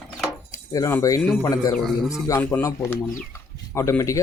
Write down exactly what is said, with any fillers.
இதெல்லாம் நம்ம இன்னும் பண்ண தேவையில்லை. எம்சிபி ஆன் பண்ணால் போதுமானது. ஆட்டோமேட்டிக்காக